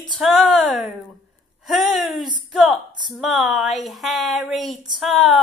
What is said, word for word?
toe? Who's got my hairy toe?